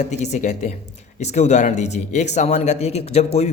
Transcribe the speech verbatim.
गति किसे कहते हैं? इसके उदाहरण दीजिए। एक सामान्य गति है कि जब कोई भी